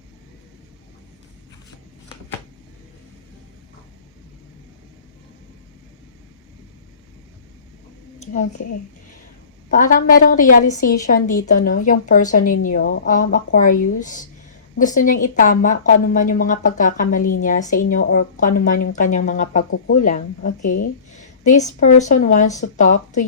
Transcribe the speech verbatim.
Okay. Parang merong realization dito, no? Yung person ninyo, um, Aquarius, gusto niyang itama kung ano man yung mga pagkakamali niya sa inyo or kung ano man yung kanyang mga pagkukulang. Okay? This person wants to talk to